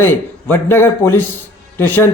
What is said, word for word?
Vadnagar police station